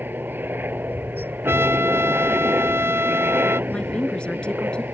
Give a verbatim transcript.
My fingers are tickled to